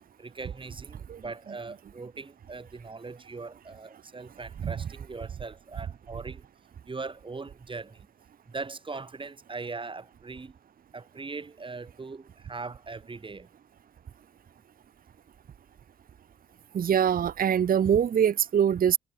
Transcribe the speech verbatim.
recognizing but uh, rooting uh, the knowledge yourself and trusting yourself and owning your own journey. That's confidence I uh, appre- appreciate uh, to have every day. Yeah, and the more we explore this